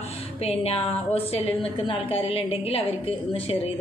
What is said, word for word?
പിന്നെ ഹോസ്റ്റലിൽ നിൽക്കുന്ന ആൾക്കാരെല്ലാം ഉണ്ടെങ്കിൽ അവർക്ക് ഒന്ന് ഷെയർ ചെയ്ത്